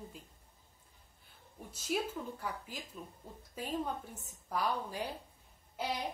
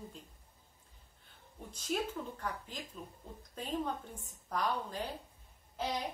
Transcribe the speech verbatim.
O título do capítulo, o tema principal, né, é